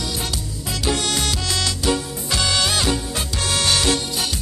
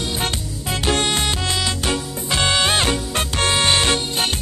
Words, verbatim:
(no speech)